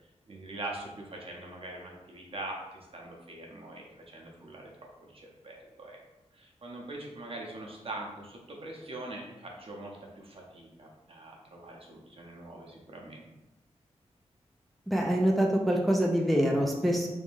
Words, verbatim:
mi rilasso più facendo magari un'attività che stando fermo e facendo frullare troppo il cervello, ecco. Quando invece magari sono stanco, sotto pressione, faccio molta più fatica a trovare soluzioni nuove sicuramente. Beh, hai notato qualcosa di vero. Spesso